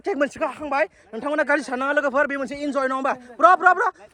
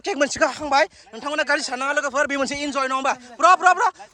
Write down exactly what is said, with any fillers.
tech मोनसेखौ हाखांबाय नोंथांमोना गाज्रि साननाङा लोगोफोर बे मोनसे इन्जय नङा होमबा ब्र ब्र ब्र